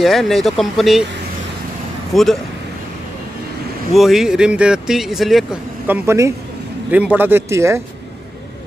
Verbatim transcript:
है, नहीं तो कंपनी खुद वो ही रिम दे देती, इसलिए कंपनी रिम बड़ा देती है।